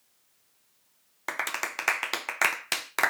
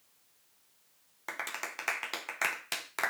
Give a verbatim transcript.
(no speech)